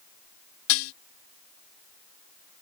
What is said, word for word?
(no speech)